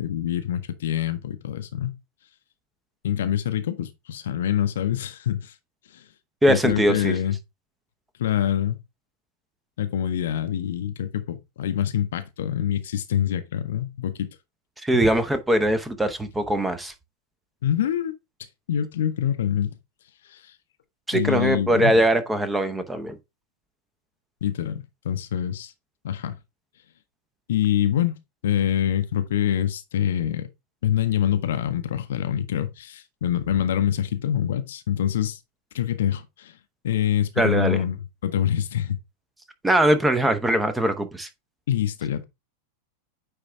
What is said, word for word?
de vivir mucho tiempo y todo eso, ¿no? Y en cambio, ser rico, pues, pues al menos, ¿sabes? Tiene Yo creo sentido, sí. que, claro, la comodidad y creo que po- hay más impacto en mi existencia, creo, ¿no? Un poquito. Sí, digamos que podría disfrutarse un poco más. Ujú, sí, yo creo, creo realmente. Sí, creo que Y podría bueno, llegar a coger lo mismo también. literal. Entonces, ajá. Y bueno, eh, creo que este me andan llamando para un trabajo de la uni, creo. Me, me mandaron un mensajito, un WhatsApp. Entonces, creo que te dejo. Eh, espero Dale, no, dale. no te moleste. No, no hay problema, no hay problema, no te preocupes. Listo, ya.